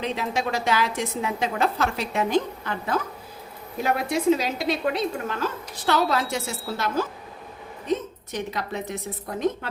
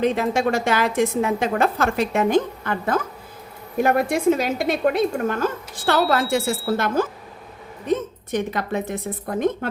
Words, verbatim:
ఇదంతా కూడా తయారు చేసిందంతా కూడా పర్ఫెక్ట్ అని అర్థం. ఇలా వచ్చేసిన వెంటనే కూడా ఇప్పుడు మనం స్టవ్ ఆన్ చేసేసుకుందాము. చేతికి అప్లై చేసేసుకొని